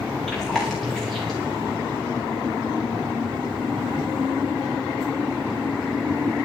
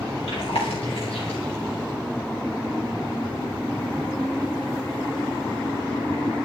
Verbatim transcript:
(no speech)